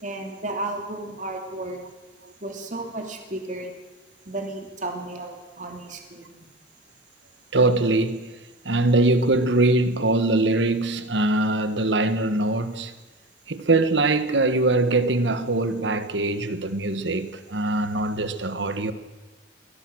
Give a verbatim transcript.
And the album artwork was so much bigger than a thumbnail on a screen. Totally. And you could read all the lyrics, uh, the liner notes. It felt like uh, you were getting a whole package with the music, uh, not just the audio.